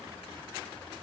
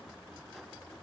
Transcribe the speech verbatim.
(no speech)